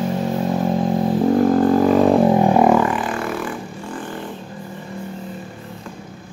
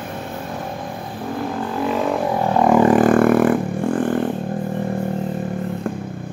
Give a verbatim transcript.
(no speech)